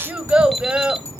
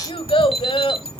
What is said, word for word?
You go, girl.